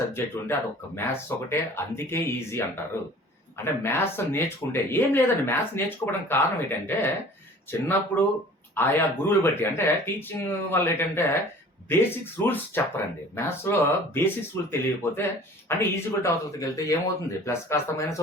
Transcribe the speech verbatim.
Subject ఉంటే అదొక maths ఒకటే, అందుకే ఈజీ అంటారు. అంటే మ్యాథ్స్ నేర్చుకుంటే ఏం లేదండి. మ్యాథ్స్ నేర్చుకోవడం కారణం ఏంటంటే చిన్నప్పుడు ఆయా గురువులు బట్టి, అంటే టీచింగ్ వల్ల ఏంటంటే బేసిక్స్ రూల్స్ చెప్పరండి. మ్యాథ్స్లో బేసిక్స్ రూల్స్ తెలియకపోతే అంటే ఈజీగా అవతలకి వెళ్తే ఏమవుతుంది, ప్లస్ కాస్త మైనస్